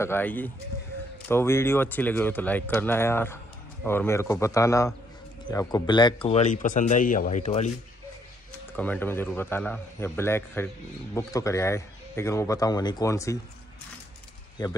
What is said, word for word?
तक आएगी। तो वीडियो अच्छी लगी हो तो लाइक करना यार, और मेरे को बताना कि आपको ब्लैक वाली पसंद आई या वाइट वाली, तो कमेंट में ज़रूर बताना। या ब्लैक बुक तो कर आए, लेकिन वो बताऊँगा नहीं कौन सी।